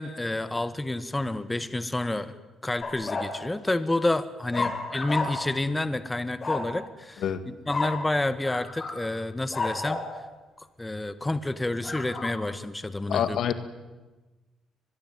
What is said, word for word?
Eee, altı gün sonra mı beş gün sonra kalp krizi geçiriyor. Tabii bu da, hani, filmin içeriğinden de kaynaklı olarak Evet. insanlar bayağı bir artık, eee, nasıl desem, k eee, komplo teorisi üretmeye başlamış adamın A ölümü ay